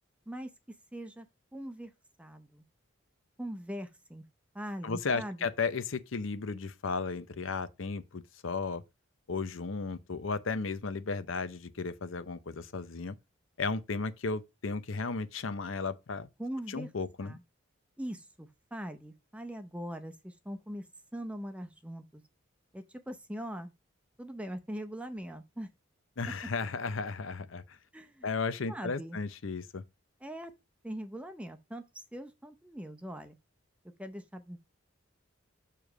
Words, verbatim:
mas que seja conversado. Conversem, falem, Você acha que sabe. até esse equilíbrio de fala entre, ah, tempo de só, ou junto, ou até mesmo a liberdade de querer fazer alguma coisa sozinho, é um tema que eu tenho que realmente chamar ela pra discutir um pouco, né? Conversar. Isso, fale, fale agora, vocês estão começando a morar juntos. É tipo assim: "Ó, tudo bem, mas tem regulamento", É, eu achei sabe. interessante isso. É, tem regulamento, tanto seus quanto meus. "Olha, eu quero deixar